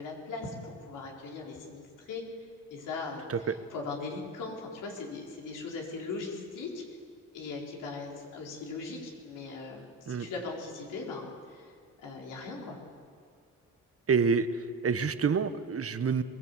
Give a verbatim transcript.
la place pour pouvoir accueillir les sinistrés. Et ça, il faut avoir des lits de camp. Enfin, tu vois, c'est des, des choses assez logistiques et euh, qui paraissent aussi logiques. Mais euh, si mmh. tu l'as pas anticipé, ben, il euh, n'y a rien, quoi. Et, et justement, je me